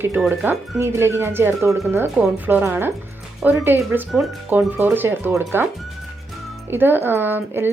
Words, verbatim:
ഇട്ട് കൊടുക്കാം. ഇനി ഇതിലേക്ക് ഞാൻ ചേർത്ത് കൊടുക്കുന്നത് കോൺഫ്ലോർ ആണ്. ഒരു ടേബിൾ സ്പൂൺ കോൺഫ്ലോർ ചേർത്ത് കൊടുക്കാം. ഇത്